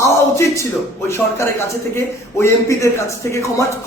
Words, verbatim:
পাওয়া উচিত ছিল ওই সরকারের কাছে থেকে, ওই এমপিদের কাছ থেকে ক্ষমা